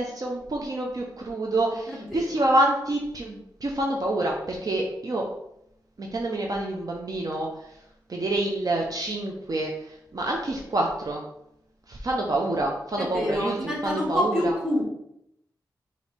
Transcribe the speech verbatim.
essere un pochino più crudo, più si va avanti più, più fanno paura, perché io, mettendomi nei panni di un bambino, vedere il cinque, ma anche il quattro, fanno paura, fanno È paura, gli vero, ultimi diventano fanno un po' più paura. cu.